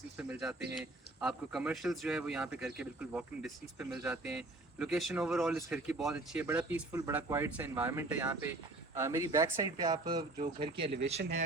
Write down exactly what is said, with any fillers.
पे मिल जाते हैं। आपको कमर्शियल्स जो है वो यहाँ पे घर के बिल्कुल वॉकिंग डिस्टेंस पे मिल जाते हैं। लोकेशन ओवरऑल इस घर की बहुत अच्छी है, बड़ा पीसफुल, बड़ा क्वाइट सा एनवायरनमेंट है यहाँ पे। आ, मेरी बैक साइड पे आप जो घर की एलिवेशन है